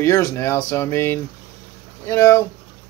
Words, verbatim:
years now, so I mean, you know,